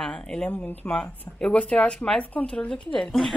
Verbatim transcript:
Ah, ele é muito massa. Eu gostei, eu acho, mais do controle do que dele.